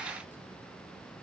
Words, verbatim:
(no speech)